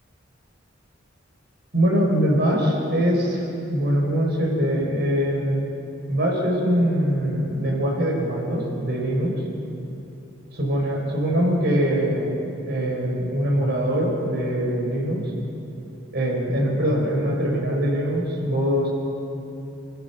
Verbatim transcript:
Bueno, el Bash es, bueno, ¿cómo decirte? El Bash es un lenguaje de comandos de Linux. Supone- supongamos que en un emulador de Linux, en, en- perdón, en una terminal de Linux, vos